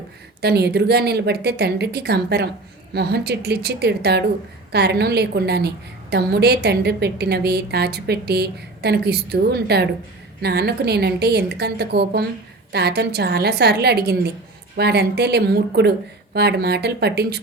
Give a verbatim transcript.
తను ఎదురుగా నిలబడితే తండ్రికి కంపరం. మొహం చిట్లిచ్చి తిడతాడు కారణం లేకుండానే. తమ్ముడే తండ్రి పెట్టినవి దాచిపెట్టి తనకు ఇస్తూ ఉంటాడు. నాన్నకు నేనంటే ఎందుకంత కోపం? తాతను చాలాసార్లు అడిగింది. వాడంతేలే మూర్ఖుడు, వాడి మాటలు పట్టించు